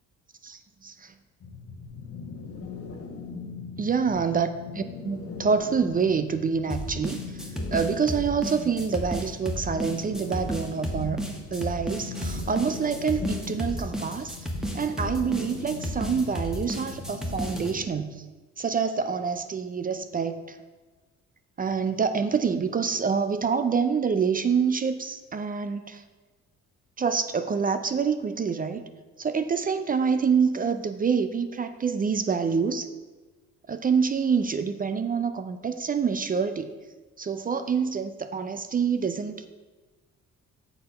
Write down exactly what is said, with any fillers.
Yeah, that a thoughtful way to begin actually. Uh, because I also feel the values work silently in the background of our lives, almost like an internal compass. And I believe like some values are uh, foundational, such as the honesty, respect, and the empathy. Because uh, without them, the relationships and trust uh, collapse very quickly, right? So at the same time, I think uh, the way we practice these values uh, can change depending on the context and maturity. So, for instance, the honesty doesn't